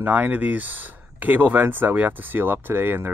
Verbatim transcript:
Nine of these cable vents that we have to seal up today, and they're